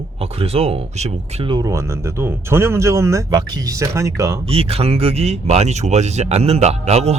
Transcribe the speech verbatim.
아 그래서 구십오 킬로미터로 왔는데도 전혀 문제가 없네. 막히기 시작하니까 이 간극이 많이 좁아지지 않는다 라고